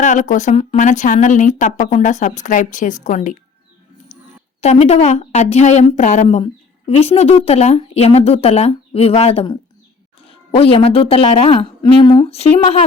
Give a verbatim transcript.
వివరాల కోసం మన ఛానల్ని తప్పకుండా సబ్స్క్రైబ్ చేసుకోండి. తొమ్మిదవ అధ్యాయం ప్రారంభం. విష్ణుదూతల యమదూతల వివాదము. ఓ యమదూతలారా, మేము శ్రీ మహా